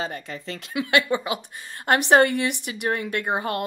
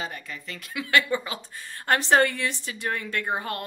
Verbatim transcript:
I think in my world. I'm so used to doing bigger hauls.